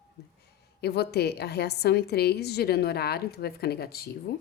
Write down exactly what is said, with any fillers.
Eu vou ter a reação em três, girando o horário, então vai ficar negativo.